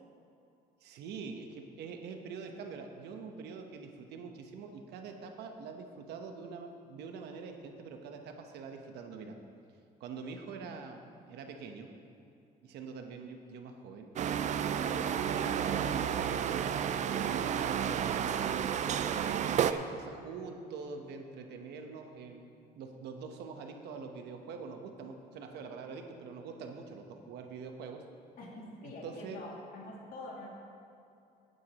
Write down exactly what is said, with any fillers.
Sí, es que es, es el periodo del cambio. Ahora, yo es un periodo que disfruté muchísimo y cada etapa la he disfrutado de una, de una manera distinta, pero cada etapa se va disfrutando. Mira, cuando mi hijo era, era pequeño, y siendo también yo, yo más joven, cosas juntos, de entretenernos, eh, los, los dos somos adictos a los videojuegos, nos gusta, mu- suena feo la palabra adictos, pero nos gustan mucho los dos jugar videojuegos. Sí, es que Entonces, no, acá todo, ¿no?